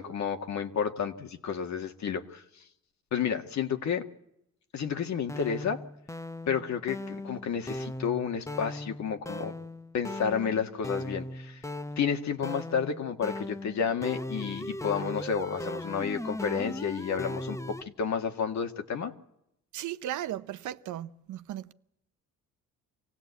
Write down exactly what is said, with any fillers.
como, como importantes y cosas de ese estilo. Pues mira, siento que, siento que sí me interesa, pero creo que que como que necesito un espacio, como, como pensarme las cosas bien. ¿Tienes tiempo más tarde como para que yo te llame y, y podamos, no sé, o hacemos una videoconferencia y hablamos un poquito más a fondo de este tema? Sí, claro, perfecto. Nos conectamos.